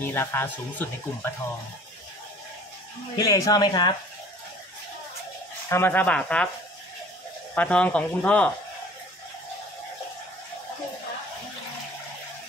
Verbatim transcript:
มีราคาสูงสุดในกลุ่มปลาทองพี่เลชอบไหมครับธรรมซาบะครับปลาทองของคุณพ่อ